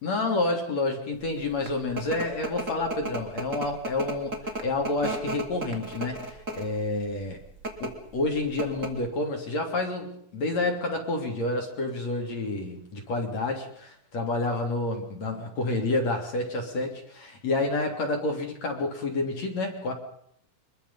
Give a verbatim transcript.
Não, lógico, lógico, entendi mais ou menos. É, eu vou falar, Pedrão, é, uma, é, um, é algo, eu acho que recorrente, né? É, hoje em dia no mundo do e-commerce, já faz, um, desde a época da Covid, eu era supervisor de, de qualidade, trabalhava no, na, na correria da sete a sete, e aí na época da Covid acabou que fui demitido, né?